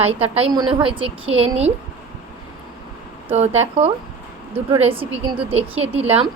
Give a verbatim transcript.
রায়তাটাই মনে হয় যে খেয়ে নিই। তো দেখো দুটো রেসিপি কিন্তু দেখিয়ে দিলাম।